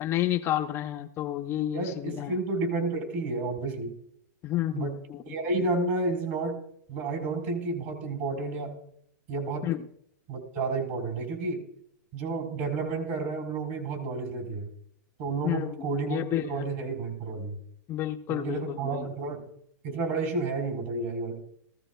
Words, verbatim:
नहीं निकाल रहे हैं, तो ये ये यार सुविधा है। स्किल तो डिपेंड करती है obviously, hmm but hmm AI जानना is not, I don't think कि बहुत इंपॉर्टेंट या या बहुत हम्म। बहुत ज्यादा इंपॉर्टेंट है, क्योंकि जो डेवलपमेंट कर रहे हैं उन लोगों में बहुत नॉलेज रहती है, तो उन लोगों को हम्म, कोडिंग ये भी है। नॉलेज है ही बहुत प्रॉब्लम। बिल्कुल उनके लिए तो बिल्कुल थोड़ा भाई। मतलब इतना बड़ा इशू है नहीं, मतलब एआई वाला।